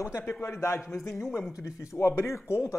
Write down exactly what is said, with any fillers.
Uma tem a peculiaridade, mas nenhuma é muito difícil. O abrir conta